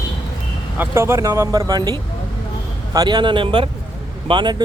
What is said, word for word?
October November Bandi, Haryana number, bonnet